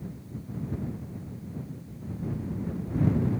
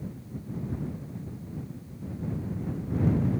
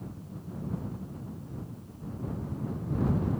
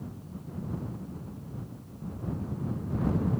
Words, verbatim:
(no speech)